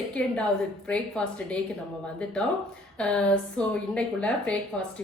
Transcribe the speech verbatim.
செகண்டாவது breakfast டேக்கு நம்ம வந்துட்டோம். So இன்னைக்குள்ள பிரேக்ஃபாஸ்ட்